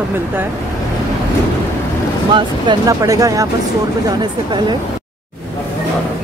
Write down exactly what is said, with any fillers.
मिलता है। मास्क पहनना पड़ेगा यहाँ पर स्टोर पे जाने से पहले।